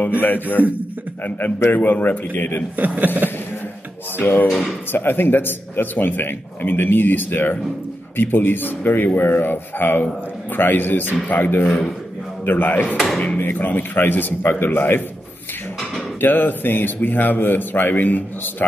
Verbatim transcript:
ledger and, and very well replicated. So, so I think that's that's one thing. I mean, the need is there. People is very aware of how crises impact their their life. I mean, the economic crisis impact their life. The other thing is we have a thriving startup